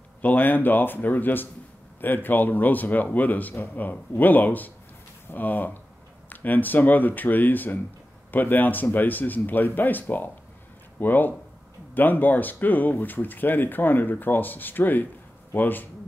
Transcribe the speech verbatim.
the land off. There were just, Dad called them Roosevelt widows, uh, uh, willows, uh, and some other trees, and put down some bases and played baseball. Well, Dunbar School, which was catty-cornered across the street, was